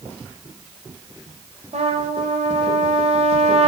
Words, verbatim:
(no speech)